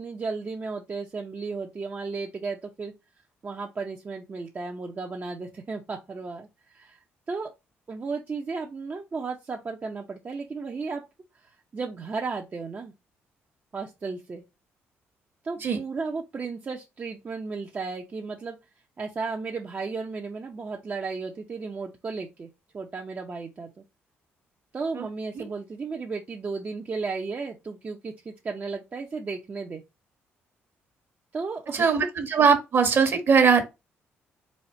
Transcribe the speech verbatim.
इतनी जल्दी में होते हैं, असेंबली होती है, वहाँ लेट गए तो फिर वहाँ पनिशमेंट मिलता है, मुर्गा बना देते हैं बार बार। तो वो चीज़ें अब ना बहुत सफ़र करना पड़ता है, लेकिन वही आप जब घर आते हो ना हॉस्टल से, तो जी। पूरा वो प्रिंसेस ट्रीटमेंट मिलता है कि मतलब ऐसा मेरे भाई और मेरे में ना बहुत लड़ाई होती थी रिमोट को लेके, छोटा मेरा भाई था तो। तो मम्मी ऐसे ओके। बोलती थी, मेरी बेटी दो दिन के लिए आई है, तू क्यों किच-किच करने लगता है, इसे देखने दे। तो अच्छा मतलब जब आप हॉस्टल से घर आ